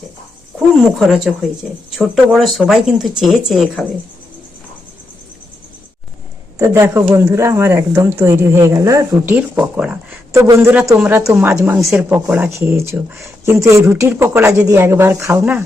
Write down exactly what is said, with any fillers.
খুব মুখরোচক হয়েছে, ছোট্ট বড় সবাই কিন্তু চেয়ে চেয়ে খাবে। তো দেখো বন্ধুরা, আমার একদম তৈরি হয়ে গেল রুটির পকোড়া। তো বন্ধুরা, তোমরা তো মাছ মাংসের পকোড়া খেয়েছো, কিন্তু এই রুটির পকোড়া যদি একবার খাও না,